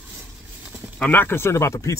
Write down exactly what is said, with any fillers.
I'm not concerned about the pizza.